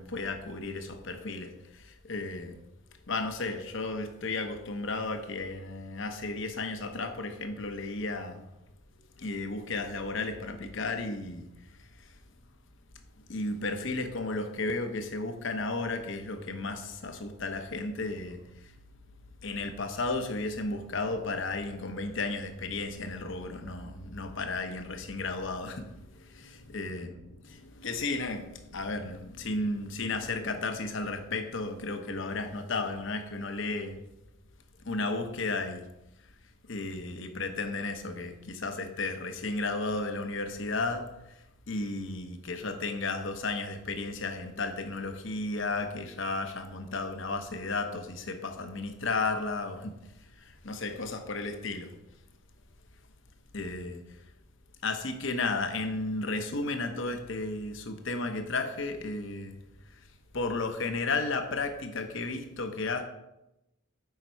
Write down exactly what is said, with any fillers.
pueda cubrir esos perfiles. Eh, bah, no sé, yo estoy acostumbrado a que hace diez años atrás, por ejemplo, leía eh, búsquedas laborales para aplicar y, y perfiles como los que veo que se buscan ahora, que es lo que más asusta a la gente. En el pasado se hubiesen buscado para alguien con veinte años de experiencia en el rubro, no, no para alguien recién graduado. eh, que sí, no, a ver, sin, sin hacer catarsis al respecto, creo que lo habrás notado alguna vez que uno lee una búsqueda y, y, y pretenden eso, que quizás estés recién graduado de la universidad y que ya tengas dos años de experiencia en tal tecnología, que ya hayas montado una base de datos y sepas administrarla, o, no sé, cosas por el estilo. Eh, así que nada, en resumen a todo este subtema que traje, eh, por lo general la práctica que he visto que ha